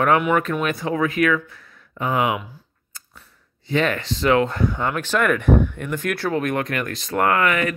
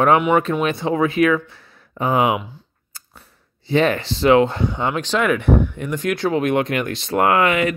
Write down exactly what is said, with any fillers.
what I'm working with over here. Um, yeah, so I'm excited. In the future, we'll be looking at these slides.